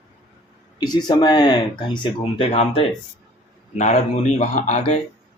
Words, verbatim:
इसी समय कहीं से घूमते घामते नारद मुनि वहाँ आ गए।